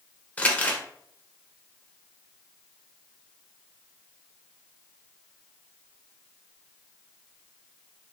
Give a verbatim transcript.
(no speech)